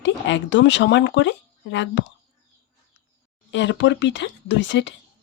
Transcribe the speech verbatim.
একদম সমান করে রাখবো। এরপর পিঠার দুই সাইডে